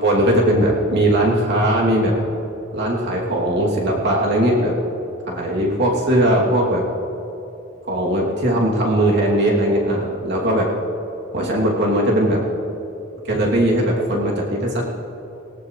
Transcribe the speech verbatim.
บนก็จะเป็นแบบมีร้านค้ามีแบบร้านขายของศิลปะอะไรเงี้ยแบบขายพวกเสื้อพวกแบบของแบบที่ทำทำมือแฮนด์เมดอะไรเงี้ยนะแล้วก็แบบพอชั้นบนบนมันจะเป็นแบบแกลเลอรี่ให้แบบคนมาจัดนิทรรศ